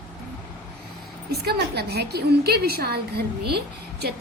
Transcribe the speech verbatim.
इसका मतलब है कि उनके विशाल घर में